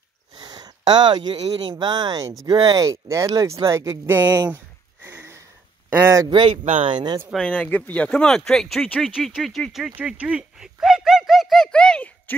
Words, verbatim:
Oh, you're eating vines. Great. That looks like a dang uh, grapevine. That's probably not good for you. Come on, treat, treat, treat, treat, treat, treat, treat, treat, treat. Great, great, great, great, great.